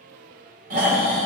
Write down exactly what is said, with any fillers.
(no speech)